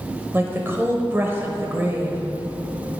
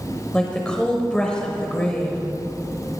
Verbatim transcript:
like the cold breath of the grave.